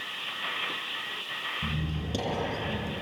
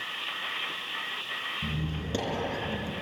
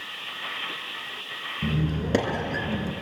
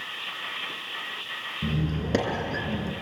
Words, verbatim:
(no speech)